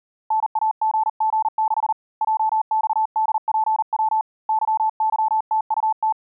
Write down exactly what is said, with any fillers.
(no speech)